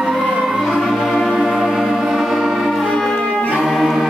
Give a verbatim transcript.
(no speech)